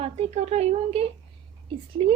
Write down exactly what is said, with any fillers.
बातें कर रहे होंगे, इसलिए